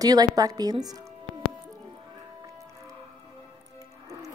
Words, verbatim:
Do you like black beans?